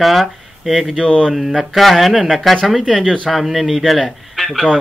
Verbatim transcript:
का एक जो नक्का है ना, नक्का समझते हैं जो सामने नीडल है,